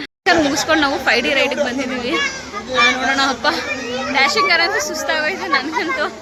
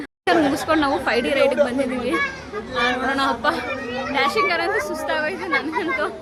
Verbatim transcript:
ಮುಗಿಸ್ಕೊಂಡು ನಾವು five D ರೈಡ್ಗೆ ಬಂದಿದ್ದೀವಿ. ನೋಡೋಣ ಅಪ್ಪ, ಡ್ಯಾಶಿಂಗ್ ಕಾರ್ ಅಂತೂ ಸುಸ್ತಾಗೋಯ್ತು ನನಗಂತೂ.